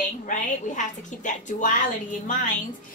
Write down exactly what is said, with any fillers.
right? We have to keep that duality in mind.